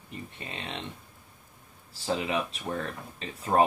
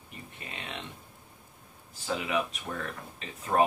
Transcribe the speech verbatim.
you can set it up to where it, it throughout